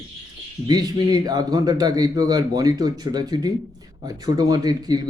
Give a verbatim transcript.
বিশ মিনিট আধ ঘন্টা টাক এই প্রকার বনিত ছোটাছুটি আর ছোটো মাটির কিল